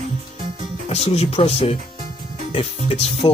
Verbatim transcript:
as soon as you press it, if it's full